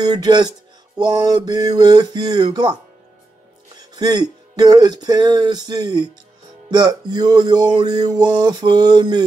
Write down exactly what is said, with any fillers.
just wanna be with you. Come on. See, girl, it's plain to see that you're the only one for me.